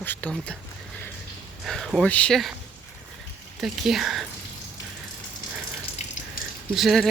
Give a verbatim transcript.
Коштовно. Ось ще такі джерела.